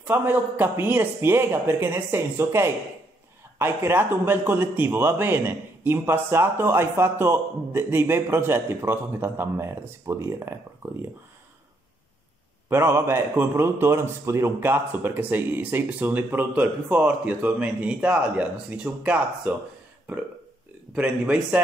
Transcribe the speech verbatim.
Fammelo capire, spiega, perché nel senso, ok, hai creato un bel collettivo, va bene, in passato hai fatto de dei bei progetti, però anche tanta merda, si può dire, eh, porco Dio. Però vabbè, come produttore non si può dire un cazzo, perché sei, sei, sono dei produttori più forti attualmente in Italia, non si dice un cazzo, prendi bei